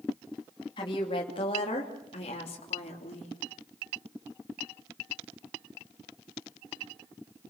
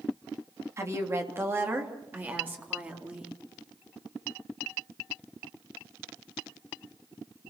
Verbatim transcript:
Have you read the letter? I asked quietly.